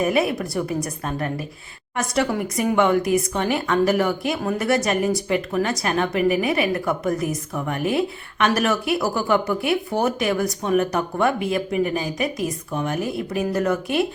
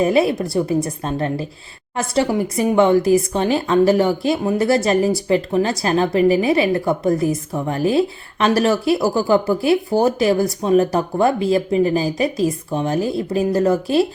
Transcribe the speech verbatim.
ఇప్పుడు చూపించేస్తాను రండి. ఫస్ట్ ఒక మిక్సింగ్ బౌల్ తీసుకొని అందులోకి ముందుగా జల్లించి పెట్టుకున్న శనగపిండిని రెండు కప్పులు తీసుకోవాలి. అందులోకి ఒక కప్పుకి ఫోర్ టేబుల్ స్పూన్ల తక్కువ బియ్యం పిండిని అయితే తీసుకోవాలి. ఇప్పుడు ఇందులోకి